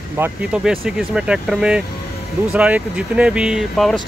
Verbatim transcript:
बाकी तो बेसिक इसमें ट्रैक्टर में दूसरा एक जितने भी पावर